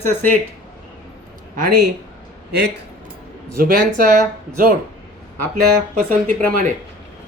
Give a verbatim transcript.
set आणि एक जुब्यांचा जोड आपल्या पसंतीप्रमाणे